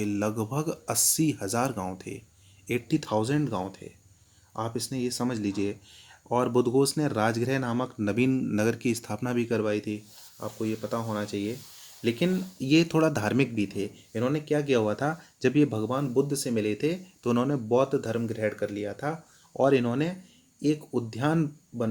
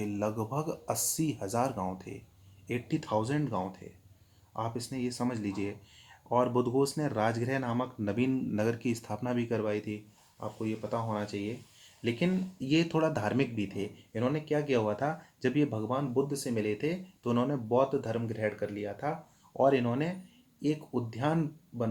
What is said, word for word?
लगभग अस्सी हज़ार गाँव थे, अस्सी हज़ार गाँव थे। आप इसने ये समझ लीजिए। और बुधघोष ने राजगृह नामक नवीन नगर की स्थापना भी करवाई थी, आपको ये पता होना चाहिए। लेकिन ये थोड़ा धार्मिक भी थे। इन्होंने क्या किया हुआ था, जब ये भगवान बुद्ध से मिले थे तो उन्होंने बौद्ध धर्म ग्रहण कर लिया था और इन्होंने एक उद्यान बना